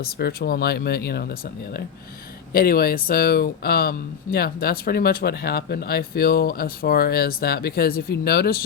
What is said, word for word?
spiritual enlightenment, you know, this and the other. Anyway, so, um, yeah, that's pretty much what happened, I feel, as far as that. Because if you notice,